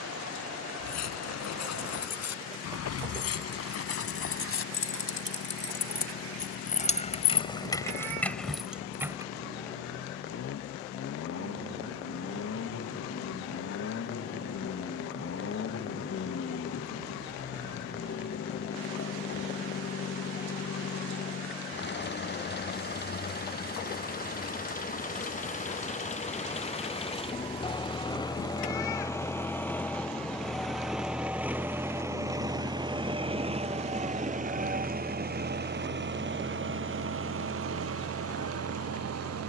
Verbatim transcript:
(no speech)